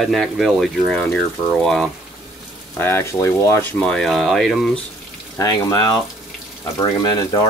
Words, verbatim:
Redneck village around here for a while. I actually wash my uh, items, hang them out. I bring them in in dark.